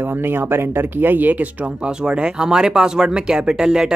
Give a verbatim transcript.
हमने यहाँ पर एंटर किया, ये एक स्ट्रॉन्ग पासवर्ड है। हमारे पासवर्ड में कैपिटल लेटर